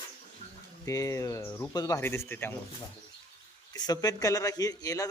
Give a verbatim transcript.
ते रूपच भारी दिसते त्यामुळे. ते सफेद कलर ही याला